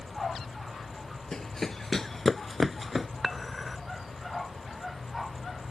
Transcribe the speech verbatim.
(no speech)